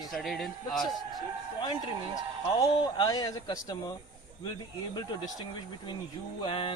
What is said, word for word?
studied in but hours. So, so point remains, how I as a customer will be able to distinguish between you and